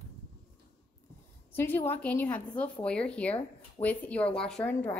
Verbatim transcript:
As soon as you walk in, you have this little foyer here with your washer and dryer.